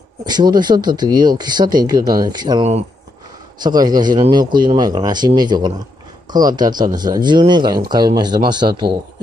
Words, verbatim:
仕事しとった時、よう喫茶店行きよったね。あの、堺東の見送りの前かな、新名町かな。かかってあったんですが、じゅうねんかん通いました、マスターと。